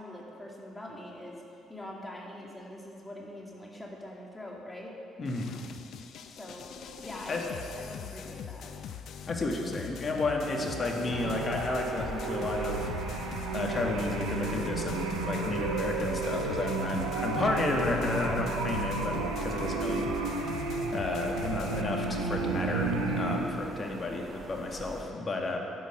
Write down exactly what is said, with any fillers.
like the first thing about me is, you know, I'm Guyanese and this is what it means and like shove it down your throat, right? Mm-hmm. So yeah, I, I, I agree with that. I see what you're saying. And one, it's just like me, like I, I like to listen to a lot of uh, tribal music and look into some like Native American stuff because I'm, I'm I'm part Native American. I don't, I don't claim it, but because it doesn't really uh, not enough to, for it to matter um, for to anybody but myself. But uh,